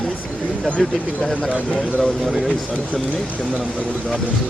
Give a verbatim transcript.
WTP Hyderabad మరి ఈ సర్కిల్ని కిందనంతా కూడా గార్డెన్స్